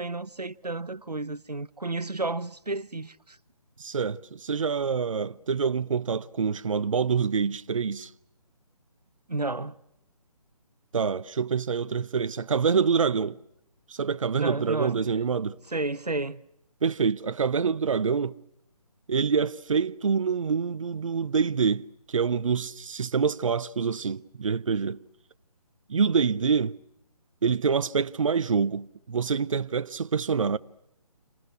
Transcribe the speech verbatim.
não sei tanta coisa, assim. Conheço jogos específicos. Certo. Você já teve algum contato com o chamado Baldur's Gate três? Não, Tá, deixa eu pensar em outra referência. A Caverna do Dragão. Sabe a Caverna do não, Dragão, não. desenho animado? Sei, sei. Perfeito. A Caverna do Dragão, ele é feito no mundo do D e D, que é um dos sistemas clássicos, assim, de R P G. E o D e D, ele tem um aspecto mais jogo. Você interpreta seu personagem,